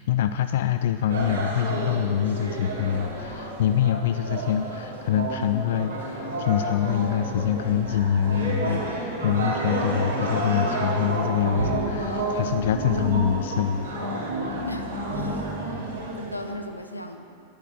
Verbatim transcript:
你哪怕再爱对方，你也不会就那么容易就结婚的，你们也会就这些，可能谈个挺长的一段时间，可能几年，然后有那么谈久了，不是跟你结婚这个样子，才是比较正常的模式。